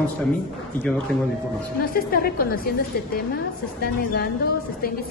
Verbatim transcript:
A mí y yo no tengo la información. ¿No se está reconociendo este tema? ¿Se está negando? ¿Se está investigando?